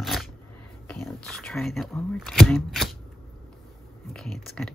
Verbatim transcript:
Okay, let's try that one more time. Okay, it's got to